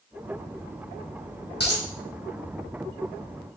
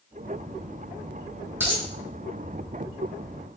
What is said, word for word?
(no speech)